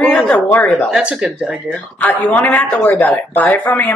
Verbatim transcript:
You don't have to worry about it. That's a good idea. Uh, you won't even have to worry about it. Buy it from Amazon.